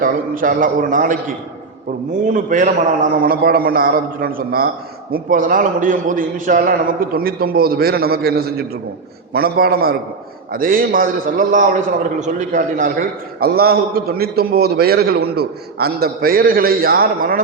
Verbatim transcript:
இன்ஷா அல்லாஹ் ஒரு நாளைக்கு ஒரு மூணு பேரை மன நாம் மனப்பாடம் பண்ண ஆரம்பிச்சிட்டோன்னு சொன்னால் முப்பது நாள் முடியும் போது இன்ஷா அல்லாஹ் நமக்கு தொண்ணூத்தொம்பது பேர் நமக்கு என்ன செஞ்சிட்ருக்கோம், மனப்பாடமாக இருக்கும். அதே மாதிரி ஸல்லல்லாஹு அலைஹி வஸல்லம் அவர்கள் சொல்லி காட்டினார்கள், அல்லாஹுக்கு தொண்ணூத்தொம்பது பெயர்கள் உண்டு. அந்த பெயர்களை யார் மனன